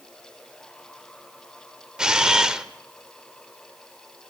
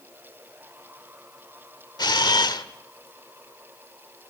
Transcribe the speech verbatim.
(no speech)